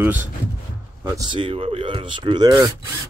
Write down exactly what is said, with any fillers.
Let's see what we got. There's a screw there.